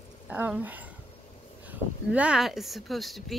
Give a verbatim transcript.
Um, that is supposed to be